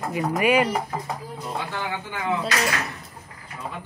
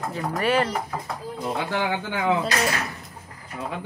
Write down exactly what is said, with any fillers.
Jemil. Oh, kanta na, kanta na. Oh. Dali. Oh, kanta.